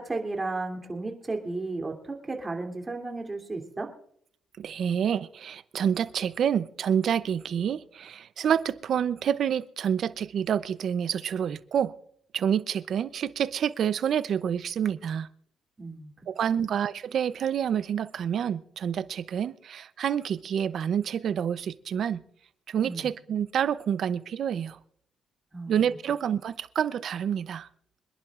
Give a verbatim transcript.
책이랑 종이책이 어떻게 다른지 설명해 줄 수 있어? 네, 전자책은 전자기기, 스마트폰, 태블릿, 전자책 리더기 등에서 주로 읽고, 종이책은 실제 책을 손에 들고 읽습니다. 음, 그치. 보관과 휴대의 편리함을 생각하면 전자책은 한 기기에 많은 책을 넣을 수 있지만 음, 종이책은 따로 공간이 필요해요. 눈의 어, 피로감과 촉감도 다릅니다.